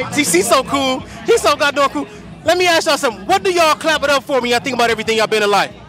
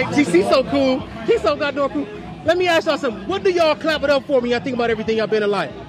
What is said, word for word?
He's so cool. He's so goddamn cool. Let me ask y'all something. What do y'all clap it up for when y'all think about everything y'all been in life?